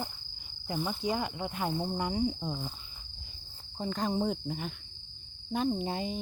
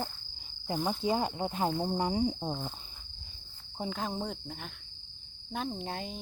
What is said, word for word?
แต่เมื่อกี้เราถ่ายมุมนั้นเออค่อนข้างมืดนะคะนั่นไง